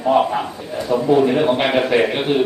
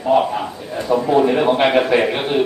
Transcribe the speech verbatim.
มอบสมบูรณ์ในเรื่องของการเกษตรก็คือ